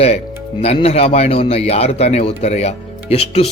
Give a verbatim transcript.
ನನ್ನ ರಾಮಾಯಣವನ್ನ ಯಾರು ತಾನೇ ಓದ್ತಾರಯ್ಯ? ಎಷ್ಟು